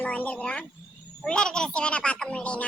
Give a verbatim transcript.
வந்திருக்கிறோம். உள்ள இருக்கிற சிவனை பார்க்க முடியல.